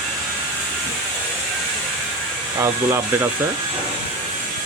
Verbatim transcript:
কাজগুলো আপডেট আছে।